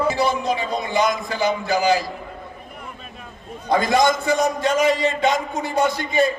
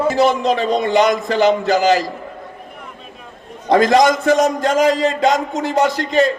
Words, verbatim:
অভিনন্দন এবং লাল সালাম জানাই। আমি লাল সালাম জানাই এই ডানকুনিবাসীকে।